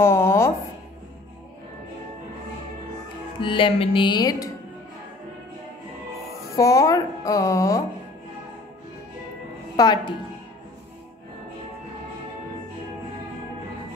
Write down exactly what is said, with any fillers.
of lemonade for a party.